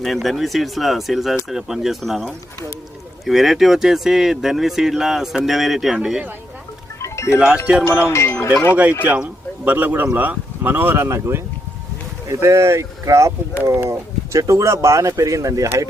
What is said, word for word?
నేను ధన్వి సీడ్స్లో సేల్స్ ఆఫీసర్గా పనిచేస్తున్నాను. ఈ వెరైటీ వచ్చేసి ధన్వి సీడ్ల సంధ్య వెరైటీ అండి. ఇది లాస్ట్ ఇయర్ మనం డెమోగా ఇచ్చాం బర్లగూడెంలో మనోహర్ అన్నకు. అయితే క్రాప్ చెట్టు కూడా బాగానే పెరిగిందండి, హైట్